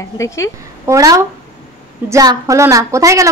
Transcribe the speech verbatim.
দেখি ওড়াও, যা হলো না, কোথায় গেল